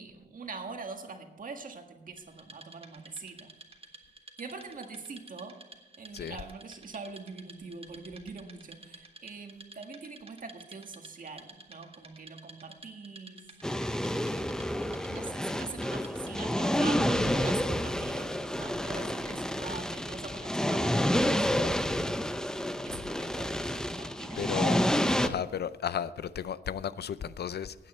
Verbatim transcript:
Y una hora, dos horas después yo ya te empiezo a tomar un matecito. Y aparte el matecito, eh, sí. ya, ya hablo en diminutivo porque lo quiero mucho, eh, también tiene como esta cuestión social, ¿no? Como que lo compartís. Pero, ajá, pero tengo, tengo una consulta, entonces,